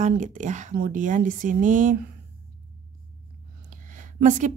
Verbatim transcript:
gitu ya. Kemudian di sini meskipun